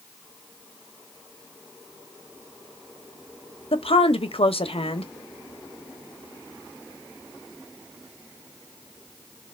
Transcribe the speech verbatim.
The pond be close at hand.